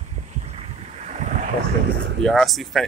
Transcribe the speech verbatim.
Okay. Y'all see